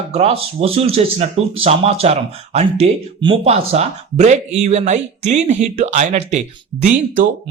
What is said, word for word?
Gross వసూలు చేసినట్టు సమాచారం. అంటే ముఫాసా బ్రేక్ ఈవెన్ అయి క్లీన్ హిట్ అయినట్టే. దీంతో